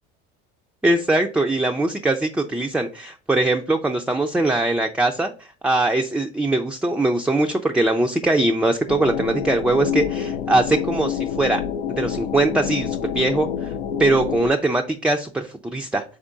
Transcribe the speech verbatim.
Exacto, y la música sí que utilizan. Por ejemplo, cuando estamos en la, en la casa, ah, es, es- y me gustó, me gustó mucho porque la música, y más que todo con la temática del juego, es que hace como si fuera de los cincuenta, así, súper viejo, pero con una temática súper futurista.